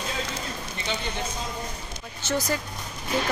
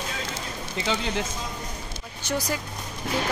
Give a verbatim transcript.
Take out your desk. बच्चों से